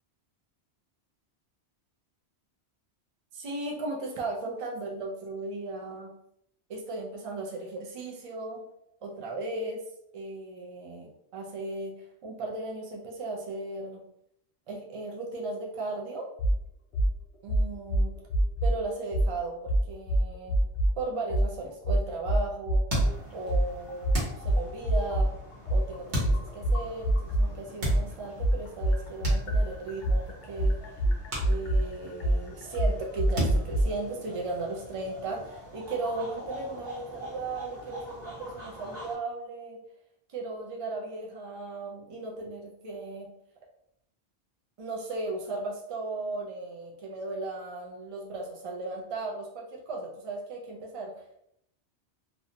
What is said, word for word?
Sí, como te estaba contando, el otro día estoy empezando a hacer ejercicio otra vez. Eh, hace un par de años empecé a hacer eh, eh, rutinas de cardio, mm, pero las he dejado porque por varias razones, o el trabajo, o se me olvida, o tengo otras cosas que hacer, entonces nunca he sido constante, pero esta vez quiero mantener el ritmo porque eh, siento que ya estoy creciendo, estoy llegando a los treinta y quiero mantener una vida saludable, quiero ser una persona saludable, quiero llegar a vieja y no tener que, no sé, usar bastón, eh, que me duelan los brazos al levantarlos, cualquier cosa. Tú sabes que hay que empezar.